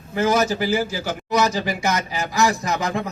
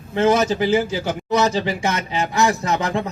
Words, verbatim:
ไม่ว่าจะเป็นเรื่องเกี่ยวกับไม่ว่าจะเป็นการแอบอ้างสถาบันพระมหากษัตริย์